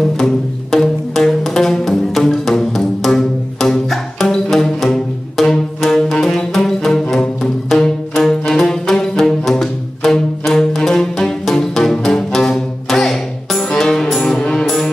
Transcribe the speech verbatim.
(no speech)